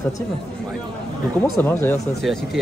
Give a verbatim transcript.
Ça tire. Ouais. Donc comment ça marche d'ailleurs ça? C'est la cité